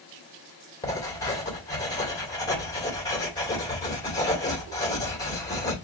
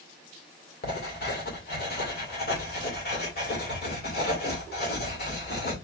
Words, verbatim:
(no speech)